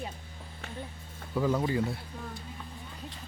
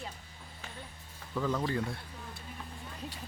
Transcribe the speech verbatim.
വെള്ളം കുടിക്കണ്ടേ?